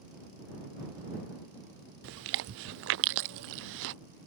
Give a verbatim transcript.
(no speech)